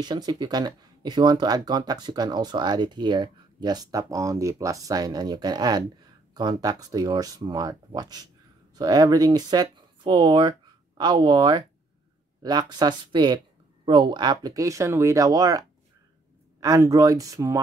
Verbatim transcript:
If you can, if you want to add contacts, you can also add it here. Just tap on the plus sign and you can add contacts to your smartwatch. So everything is set for our Laxas Fit Pro application with our Android smart